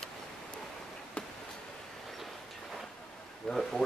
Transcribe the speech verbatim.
Another